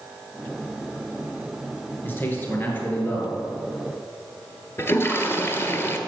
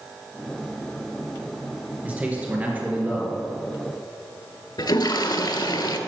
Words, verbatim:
His tastes were naturally low.